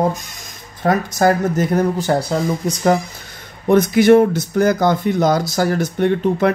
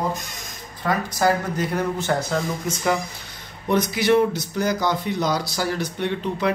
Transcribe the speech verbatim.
और front side में देखने में कुछ ऐसा लुक इसका। और इसकी जो डिस्प्ले है काफ़ी लार्ज साइज डिस्प्ले की टू पॉइंट